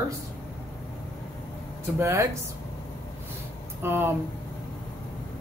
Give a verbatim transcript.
to bags. Um,